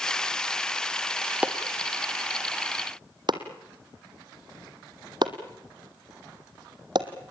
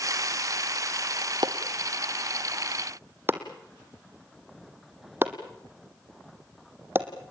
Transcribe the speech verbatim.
(no speech)